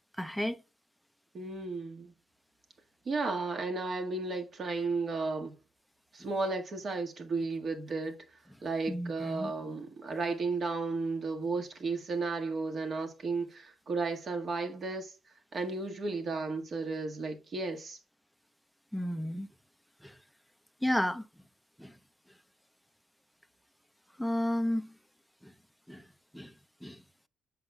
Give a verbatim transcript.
ahead. Mm. Yeah, and I've been like trying um, small exercise to deal with it, like Mhm. um, writing down the worst case scenarios and asking, could I survive this? And usually the answer is like yes. Hmm. Yeah. Um.